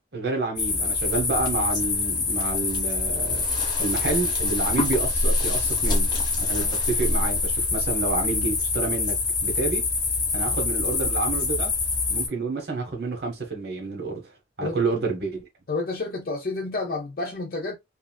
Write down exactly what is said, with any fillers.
غير العميل، أنا شغال بقى مع ال مع ال المحل اللي العميل بيقسط بيقسط منه، أنا اللي باتفق معاه، باشوف مثلًا لو عميل جه اشترى منك بتابي، أنا هاخد من الأوردر اللي عمله ده ممكن نقول مثلًا هاخد منه خمسة في المية من الأوردر على طب كل أوردر بيتي. طب أنت شركة تقسيط، أنت ما بتبيعش منتجات؟